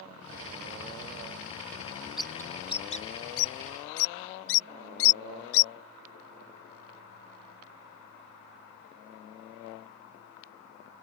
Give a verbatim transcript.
(no speech)